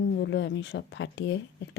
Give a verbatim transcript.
গুলো আমি সব ফাটিয়ে একটা